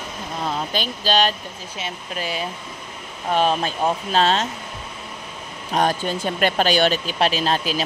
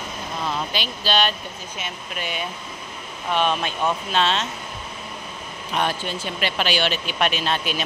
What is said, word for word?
Uh, thank God kasi syempre uh, may off na. Uh, yun, syempre priority pa rin natin